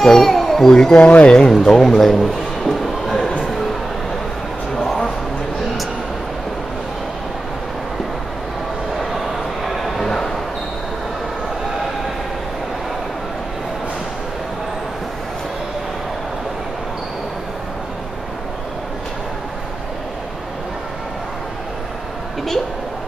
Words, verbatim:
冇背光咧，影唔到咁靚。B B。